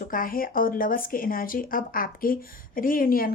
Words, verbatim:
चुका है और लवर्स की एनर्जी अब आपकी रीयूनियन